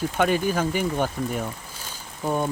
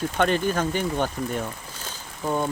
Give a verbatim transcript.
팔 일 이상 된 것 같은데요. 어,